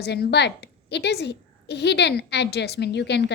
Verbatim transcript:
but it is hidden adjustment. You can